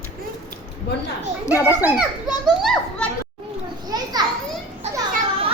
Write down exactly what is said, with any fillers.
বন্যা